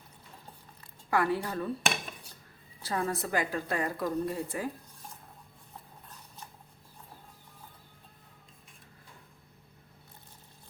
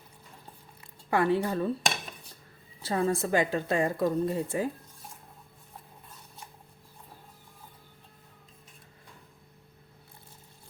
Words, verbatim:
पाणी घालून छान असं बॅटर तयार करून घ्यायचं आहे.